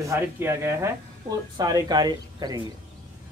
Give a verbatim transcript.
निर्धारित किया गया है वो सारे कार्य करेंगे।